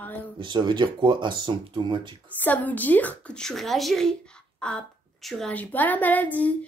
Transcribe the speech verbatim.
Rien. Mais ça veut dire quoi, asymptomatique? Ça veut dire que tu réagis à... tu réagis pas à la maladie.